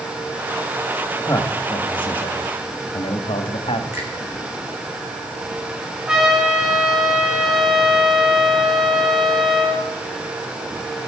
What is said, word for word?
Alright, and then we come on to the paddle.